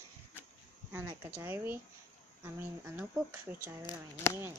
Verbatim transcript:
and like a diary, I mean a notebook which I write my name and